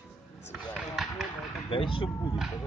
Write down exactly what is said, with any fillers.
Да еще будет.